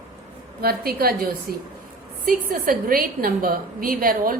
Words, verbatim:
Vartika Joshi. Six is a great number. We were all